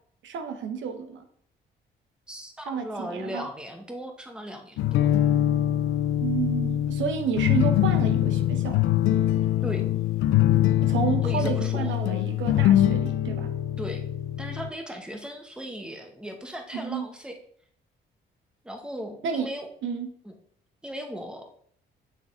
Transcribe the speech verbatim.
上了很久了吗？上了几上了年了？两年多，上了两年多。所以你是又换了一个学校，对，你从可以这么 college 换到说。了一个大学里，对吧？对，但是它可以转学分，所以也也不算太浪嗯，费。然后那你，因为嗯，嗯，因为我